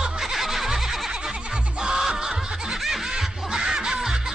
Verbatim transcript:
(no speech)